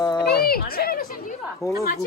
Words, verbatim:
Şöyle şey var.